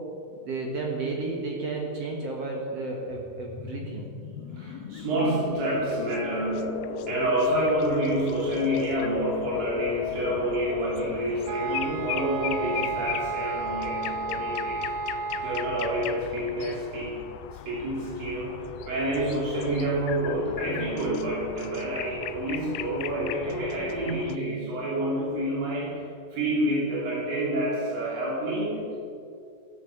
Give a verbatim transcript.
they, them daily, they can change our uh, ev- everything. Small steps matter. And also, I want to use social media more for learning instead of only watching reels. I want to follow more pages that share knowledge, coding tips, journal awareness, fitness, speak, speaking skill. When I use social media for growth, I feel motivated. But when I only scroll for entertainment, I feel guilty. So I want to fill my feed with the content that's uh, help me